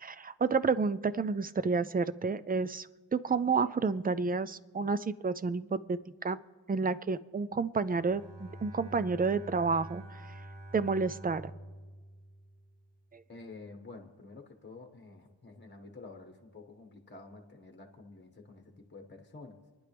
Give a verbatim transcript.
Otra pregunta que me gustaría hacerte es, ¿tú cómo afrontarías una situación hipotética en la que un compañero, un compañero de trabajo te molestara? Eh, bueno, primero que todo, eh, en el ámbito laboral es un poco complicado mantener la convivencia con este tipo de personas.